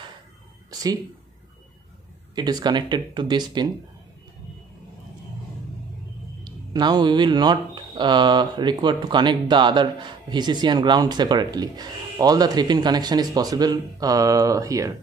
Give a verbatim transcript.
See, it is connected to this pin. Now we will not uh, require to connect the other V C C and ground separately. All the three pin connection is possible uh, here.